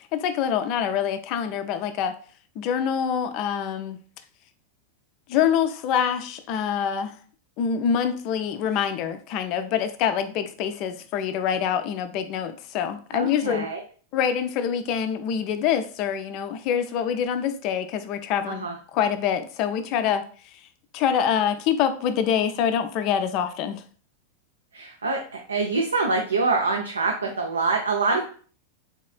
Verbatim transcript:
It's like a little, not a really a calendar, but like a journal, um, journal slash uh, monthly reminder kind of, but it's got like big spaces for you to write out, you know, big notes. So I usually Okay. write in for the weekend, we did this, or, you know, here's what we did on this day because we're traveling Uh-huh. quite a bit. So we try to try to uh, keep up with the day so I don't forget as often. Oh, and you sound like you are on track with a lot. A lot of